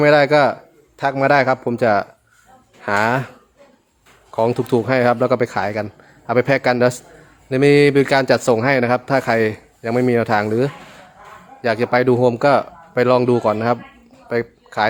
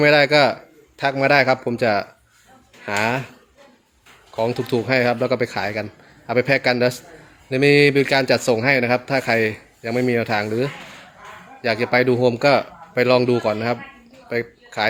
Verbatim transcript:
ไม่ได้ก็ทักมาได้ครับผมจะหาของถูกๆให้ครับแล้วก็ไปขายกันเอาไปแพ็กกันแล้วจะมีบริการจัดส่งให้นะครับถ้าใครยังไม่มีแนวทางหรืออยากจะไปดูโฮมก็ไปลองดูก่อนนะครับไปขาย